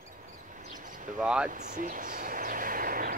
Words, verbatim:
двадцать